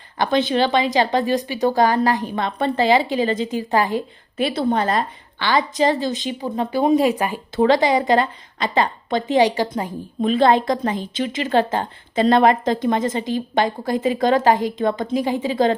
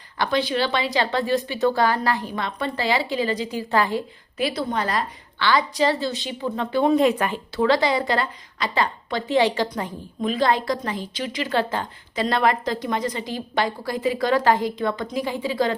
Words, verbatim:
आपण शिळं पाणी चार पाच दिवस पितो का? नाही. मग आपण तयार केलेलं जे तीर्थ आहे ते तुम्हाला आजच्याच दिवशी पूर्ण पिऊन घ्यायचं आहे. थोडं तयार करा. आता पती ऐकत नाही, मुलगा ऐकत नाही, चिडचिड करता, त्यांना वाटतं की माझ्यासाठी बायको काहीतरी करत आहे किंवा पत्नी काहीतरी करत